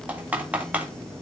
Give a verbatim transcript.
(no speech)